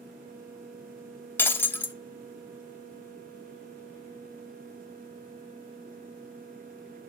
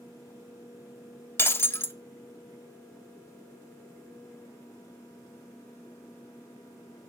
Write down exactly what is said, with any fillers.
(no speech)